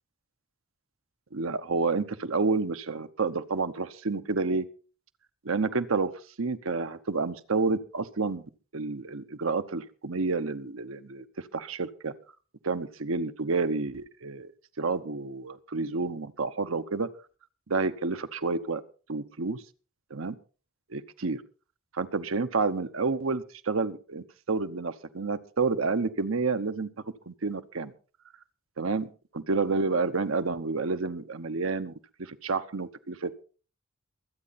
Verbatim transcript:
لأ، هو أنت في الأول مش هتقدر طبعًا تروح الصين وكده ليه؟ لأنك أنت لو في الصين ك هتبقى مستورد أصلًا ال الإجراءات الحكومية لل لل تفتح شركة وتعمل سجل تجاري آآ استيراد وfree zone ومنطقة حرة وكده، ده هيكلّفك شوية وقت وفلوس تمام، آآ كتير، فأنت مش هينفع من الأول تشتغل تستورد لنفسك، لإن هتستورد أقل كمية لازم تاخد كونتينر كامل تمام، الكونتينر ده بيبقى أربعين قدم وبيبقى لازم يبقى مليان وتكلفة شحن وتكلفة